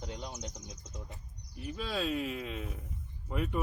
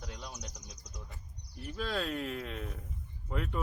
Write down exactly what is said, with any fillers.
Sir ఎలా ఉండే అసలు మిరప తోట? ఇవే వైట్